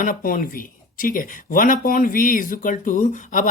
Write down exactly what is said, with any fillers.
One upon we, ठीक है। One upon we is equal to, अब